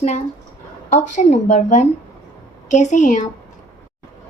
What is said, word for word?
ना option number one. कैसे हैं आप?